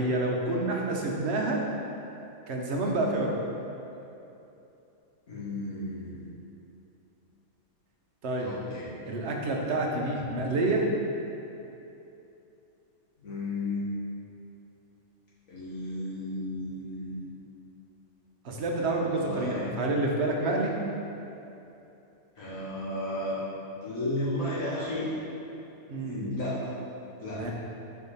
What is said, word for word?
هي لو كنا احنا سبناها كان زمان بقى فيها. طيب الأكلة بتاعتي دي مقلية؟ أصل هي بتتعمل بكذا طريقة، فهل اللي في بالك مقلي؟ آه والله يا أخي، مم. لا لا.